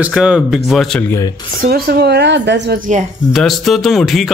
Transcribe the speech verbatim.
इसका big boss चल गया है। सुबह सुबह हो रहा दस बज गया। दस तो तुम उठी